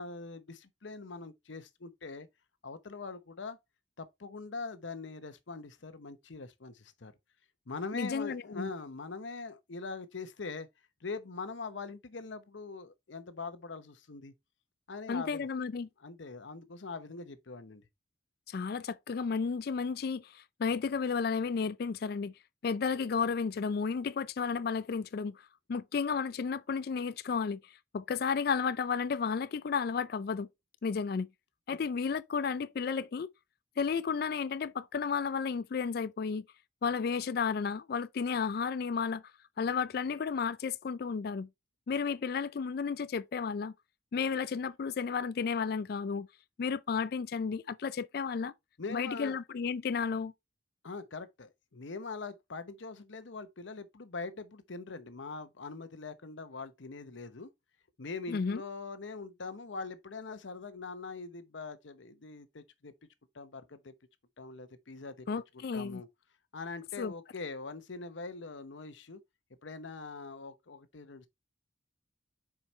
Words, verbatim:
ఆహ్, డిసిప్లైన్ మనం చేసుకుంటే అవతల వాళ్ళు కూడా తప్పకుండా దాన్ని రెస్పాండ్ ఇస్తారు. మంచి రెస్పాన్స్ ఇస్తారు. మనమే మ నిజంగానే ఆ! అండి. మనమే ఇలాగ చేస్తే రేపు మనం వాళ్ళ ఇంటికెళ్ళినప్పుడు ఎంత బాధపడాల్సొస్తుంది అని ఆ అంతే వి గదా మరి. అంతే. అందుకోసం ఆ విధంగా చెప్పేవాడినండి. చాలా చక్కగా మంచి మంచి నైతిక విలువలనేవి నేర్పించారండి. పెద్దలకి గౌరవించడము, ఇంటికొచ్చిన వాళ్ళని పలకరించడం, ముఖ్యంగా మనం చిన్నప్పటి నుంచి నేర్చుకోవాలి. ఒక్కసారిగా అలవాటవ్వాలంటే వాళ్ళకి కూడా అలవాటవ్వదు నిజంగానే. అయితే వీళ్ళకి కూడా అండి పిల్లలకి తెలియకుండానే ఏంటంటే పక్కన వాళ్ళ వల్ల ఇన్‌ఫ్లూయెన్స్ అయిపోయి, వాళ్ళ వేషధారణ, వాళ్ళు తినే ఆహార నియమాల అలవాట్లన్నీ కూడా మార్చేసుకుంటూ ఉంటారు. మీరు మీ పిల్లలకి ముందు నుంచే చెప్పేవాళ్ళా? మేమిలా చిన్నప్పుడు శనివారం తినేవాళ్ళం కాదు. మీరు పాటించండి. అట్లా చెప్పేవాళ్ళా? మేము బయటికెళ్ళినప్పుడు ఏం తినాలో? ఆ! కరెక్టే. మేము అలా పాటించవసరం లేదు. వాళ్ళ పిల్లలెప్పుడు బయటెప్పుడు తినరండి. మా అనుమతి లేకుండా వాళ్ళు తినేది లేదు. మేము హుహు. ఇంట్లోనే ఉంటాము. వాళ్ళెప్పుడైనా సరదాగా నాన్న ఇది బ చ ఇది తెచ్చుకు తెప్పించుకుంటాం, బర్గర్ తెప్పించుకుంటాం, లేతే పిజ్జా ఓకే. తెప్పించుకుంటాము అనంటే super. Okay. Once in a while no issue. ఎప్పుడైనా ఒక ఒకటి, రెండు